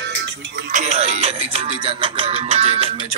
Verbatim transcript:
जल्दी जल्दी जाना कर मुझे घर में